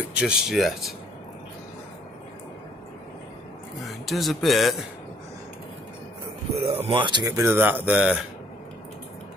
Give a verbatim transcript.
just yet. It does a bit, but I might have to get rid of that there.